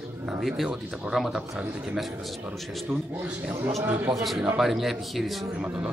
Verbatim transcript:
Να δείτε ότι τα προγράμματα που θα δείτε και μέσα και θα σας παρουσιαστούν έχουν ως προϋπόθεση για να πάρει μια επιχείρηση χρηματοδότηση